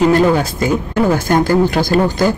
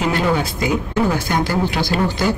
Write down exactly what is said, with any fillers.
y me lo gasté. Me lo gasté antes de mostrárselo a ustedes.